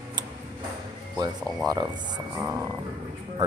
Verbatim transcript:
with a lot of um,